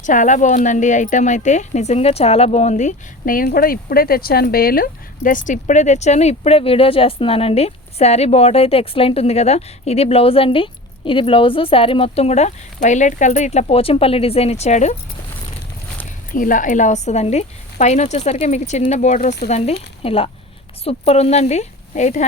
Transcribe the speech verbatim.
చాలా బాగుందండి ఐటమ్ అయితే, నిజంగా చాలా బాగుంది. నేను కూడా ఇప్పుడే తెచ్చాను బేలు, జస్ట్ ఇప్పుడే తెచ్చాను, ఇప్పుడే వీడియో చేస్తున్నానండి. శారీ బార్డర్ అయితే ఎక్సలెంట్ ఉంది కదా. ఇది బ్లౌజ్ అండి, ఇది బ్లౌజు. శారీ మొత్తం కూడా వైలెట్ కలర్ ఇట్లా పోచంపల్లి డిజైన్ ఇచ్చాడు. ఇలా ఇలా వస్తుందండి. పైన వచ్చేసరికి మీకు చిన్న బార్డర్ వస్తుందండి. ఇలా సూపర్ ఉందండి. ఎయిట్